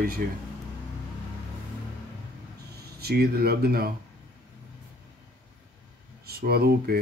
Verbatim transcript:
છે ચિદ લગ્ન સ્વરૂપે